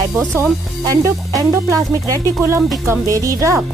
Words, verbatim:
ribosome, endo endoplasmic reticulum become very rough.